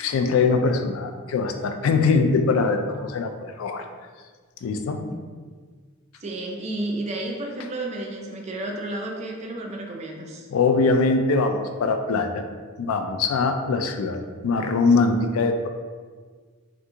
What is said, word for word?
siempre hay una persona que va a estar pendiente para ver cómo se la puede robar. ¿Listo? Sí, y, y de ahí, por ejemplo, de Medellín, si me quiero ir a otro lado, ¿qué, qué lugar me recomiendas? Obviamente vamos para playa, vamos a la ciudad más romántica de todo.